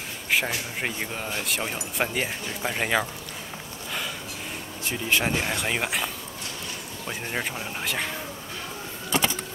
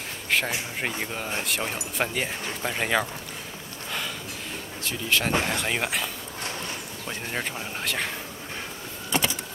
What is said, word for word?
山上是一个小小的饭店，这是半山腰，距离山顶还很远。我先在这儿照两张相。